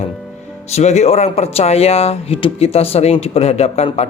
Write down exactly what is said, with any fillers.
Sebagai orang percaya, hidup kita sering diperhadapkan pada